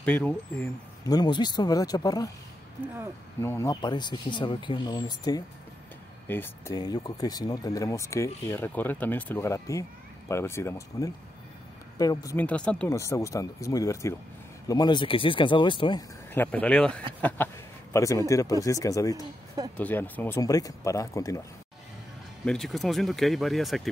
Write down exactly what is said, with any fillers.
Pero eh, no lo hemos visto, ¿verdad, Chaparra? No. No, no aparece, quién sabe quién, dónde esté. Este, yo creo que si no tendremos que eh, recorrer también este lugar a pie para ver si damos con él. Pero pues mientras tanto nos está gustando, es muy divertido. Lo malo es de que sí es cansado esto, ¿eh? La pedaleada. Parece mentira, pero sí es cansadito. Entonces ya nos tomamos un break para continuar. Miren, chicos, estamos viendo que hay varias actividades.